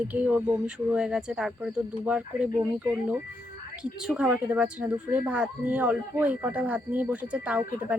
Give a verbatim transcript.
থেকেই ওর বমি শুরু হয়ে গেছে। তারপরে তো দুবার করে বমি করলো, কিচ্ছু খাবার খেতে পারছে না। দুপুরে ভাত নিয়ে অল্প এই কটা ভাত নিয়ে বসেছে, তাও খেতে পারে।